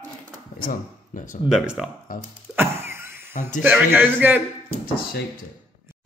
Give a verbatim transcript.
It's on. No, it's not. No, it's not. I've, I've there it goes again. Just shaped it.